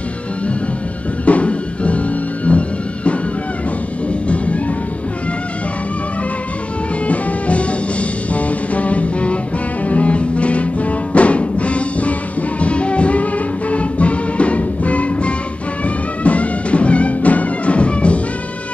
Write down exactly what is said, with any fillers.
(no speech)